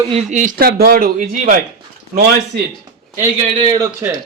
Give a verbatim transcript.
star ডয়ডো easy bike নয় seat এই গাড়ির রেট হচ্ছে